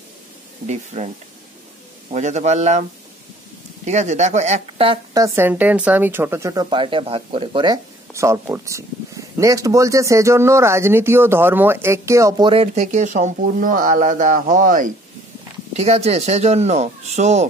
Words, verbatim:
Different. বোঝাতে পারলাম? ঠিক আছে, দেখো একটা একটা সেন্টেন্স আমি ছোট ছোট পার্টে ভাগ করে করে সলভ করছি। নেক্সট বলছে সেজন্য রাজনীতি ও ধর্ম একে অপরের থেকে সম্পূর্ণ আলাদা হয়। ঠিক আছে, সেজন্য সো